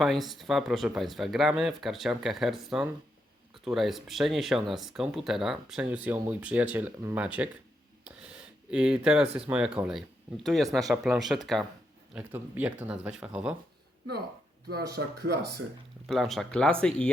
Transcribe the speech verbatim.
Państwa, proszę Państwa, gramy w karciankę Hearthstone, która jest przeniesiona z komputera. Przeniósł ją mój przyjaciel Maciek. I teraz jest moja kolej. Tu jest nasza planszetka. Jak to, jak to nazwać fachowo? No, plansza klasy. Plansza klasy i